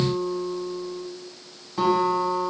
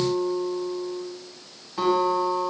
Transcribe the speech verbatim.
(no speech)